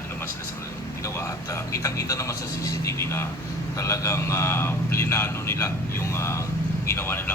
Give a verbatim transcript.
naman sila sa ginawa at uh, kitang-kita naman sa C C T V na talagang uh, plinano nila yung uh, ginawa nila.